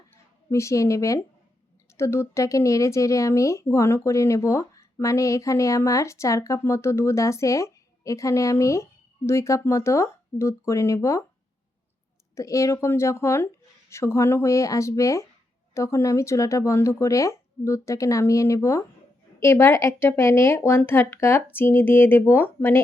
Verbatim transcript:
মিশিয়ে নেবেন। তো দুধটাকে নেড়ে চেড়ে আমি ঘন করে নেব। মানে এখানে আমার চার কাপ মতো দুধ আছে, এখানে আমি দুই কাপ মতো দুধ করে নেব। তো এরকম যখন ঘন হয়ে আসবে তখন আমি চুলাটা বন্ধ করে দুধটাকে নামিয়ে নেব। এবার একটা প্যানে ওয়ান থার্ড কাপ চিনি দিয়ে দেব। মানে